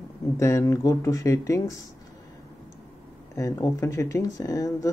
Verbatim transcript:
then go to settings and open settings, and the